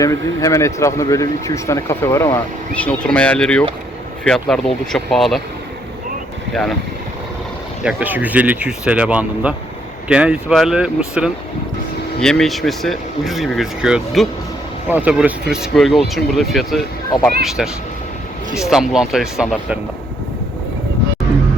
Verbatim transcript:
Hemen etrafında böyle bir iki üç tane kafe var ama içine oturma yerleri yok. Fiyatlar da oldukça pahalı. Yani yaklaşık yüz elli iki yüz TL bandında. Genel itibariyle Mısır'ın yeme içmesi ucuz gibi gözüküyordu. Ama tabi burası turistik bölge olduğu için burada fiyatı abartmışlar. İstanbul, Antalya standartlarında.